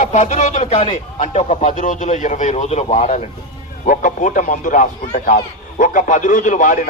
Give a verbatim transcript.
పది రోజులు కానీ అంటే ఒక పది రోజులు ఇరవై రోజులు వాడాలండి. ఒక్క పూట మందు రాసుకుంటే కాదు, ఒక పది రోజులు వాడిన